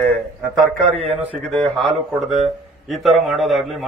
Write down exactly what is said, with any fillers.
ತರಕಾರಿ ಏನು ಸಿಗದೆ ಹಾಲು ಕೊಡದೆ ಈ ತರ ಮಾಡೋದಾಗ್ಲಿ